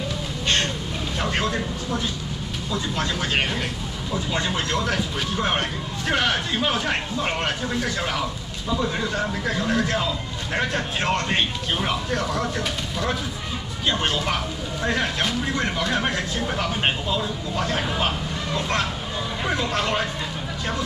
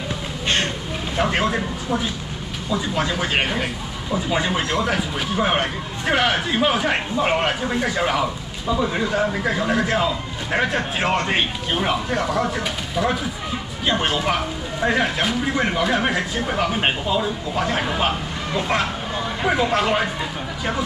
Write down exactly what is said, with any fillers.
小姐，我这我这我这半箱卖一个来，我这半箱卖一个，我等下想卖几块来。对啦，这鱼毛菜，鱼毛落来，这边介绍啦吼。包括你六三边介绍来个只吼，来个只一路这油啦，这个包括这包括这一卖五百，哎呀，讲你买两包，你还卖才千八百，买五包，五包才五百，五百，买五百过来，全部。